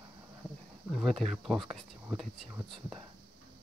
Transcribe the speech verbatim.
И в этой же плоскости вот идти вот сюда.